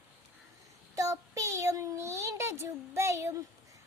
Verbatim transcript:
തൊപ്പിയും നീണ്ട ജുബ്ബയും